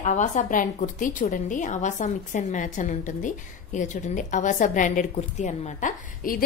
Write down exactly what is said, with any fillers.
Avasa brand kurti చూడండి, Avasa mix and match అని ఉంటుంది. ఇక చూడండి అవాసా బ్రాండెడ్ కుర్తీ అన్నమాట. ఇది